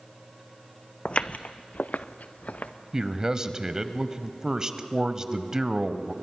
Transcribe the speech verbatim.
Peter hesitated, looking first towards the dear old